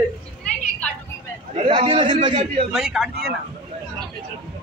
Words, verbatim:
कितने केक काटूंगी मैं? काट दिए ना शिल्पा जी, काट दिए ना।